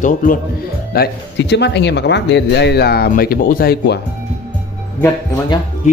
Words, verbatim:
tốt luôn. Đấy, thì trước mắt anh em và các bác đây, đây là mấy cái mẫu dây của Nhật các bác nhá.